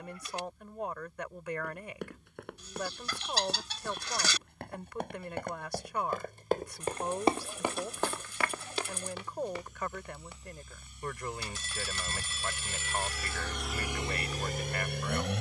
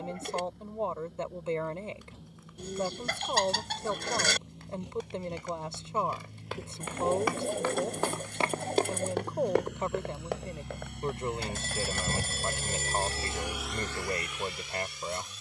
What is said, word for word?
in salt and water that will bear an egg. Let them scald till plump and put them in a glass jar with some cloves and whole peppers, and when cold, cover them with vinegar. Poor Jolene stood a moment, watching the tall figure move away toward the taffrail.